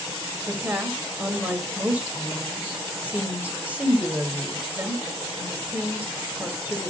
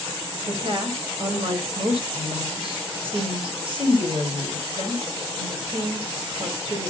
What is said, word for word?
The cat, unlike most animals, seems singularly bent and appears to